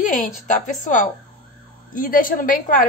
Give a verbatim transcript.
Gente, tá, pessoal? E deixando bem claro,